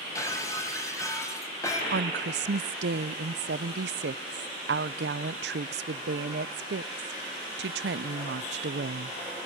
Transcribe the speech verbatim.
On Christmas Day in seventy-six, our gallant troops with bayonets fixed to Trenton marched away.